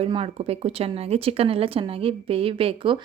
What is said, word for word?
Boil ಮಾಡ್ಕೋಬೇಕು ಚೆನ್ನಾಗಿ. Chicken ಎಲ್ಲ ಚೆನ್ನಾಗಿ ಬೇಯಬೇಕು.